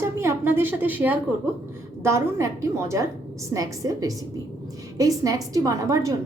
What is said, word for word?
আমি আপনাদের সাথে শেয়ার করব দারুণ একটি মজার স্ন্যাক্সের রেসিপি। এই স্ন্যাক্সটি বানাবার জন্য